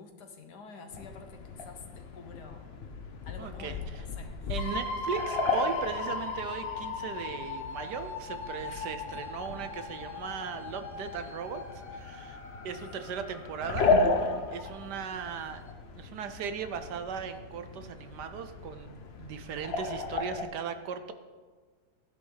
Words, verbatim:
Me gusta así, ¿no? Así aparte quizás descubro algo okay. nuevo, no sé. En Netflix, hoy, precisamente hoy, quince de mayo, se, pre se estrenó una que se llama Love, Death and Robots. Es su tercera temporada. Es una, es una serie basada en cortos animados con diferentes historias en cada corto.